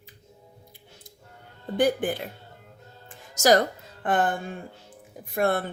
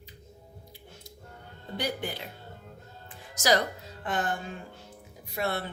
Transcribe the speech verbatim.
a bit bitter. So, um, from